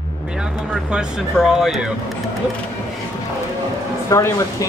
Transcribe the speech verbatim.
We have one more question for all of you. Starting with King.